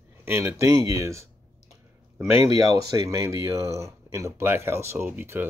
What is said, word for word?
And the thing is, mainly I would say mainly uh in the black household, because